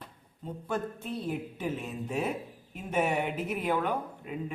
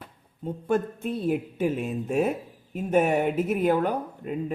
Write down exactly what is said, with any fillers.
முப்பத்தி எட்டுலேருந்து இந்த டிகிரி எவ்வளோ? ரெண்டு